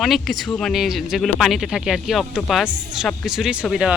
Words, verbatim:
অনেক কিছু মানে যেগুলো পানিতে থাকে আর কি, অক্টোপাস, সব কিছুরই ছবি দেওয়া।